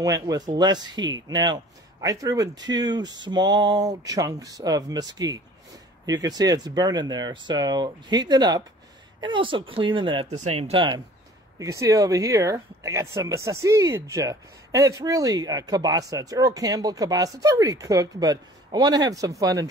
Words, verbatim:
went with less heat. Now, I threw in two small chunks of mesquite. You can see it's burning there, so heating it up and also cleaning it at the same time. You can see over here, I got some sausage, and it's really uh, kielbasa. It's Earl Campbell kielbasa. It's already cooked, but I want to have some fun and